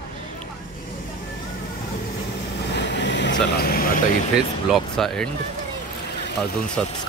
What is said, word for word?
चला आता इथेच ब्लॉगचा एंड. अजून सबस्क्राईब